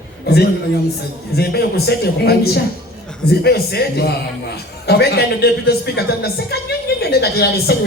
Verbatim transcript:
Nzimbe kusete kupangisha. Nzimbe sete. Mama. Obeka no deputy speaker tena second nyingi nenda kila